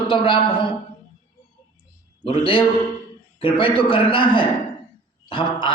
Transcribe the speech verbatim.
उत्तम राम हो। गुरुदेव कृपया तो करना है, हम